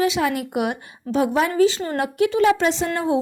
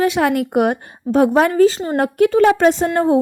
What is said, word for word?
आणि कर, भगवान विष्णू नक्की तुला प्रसन्न होऊ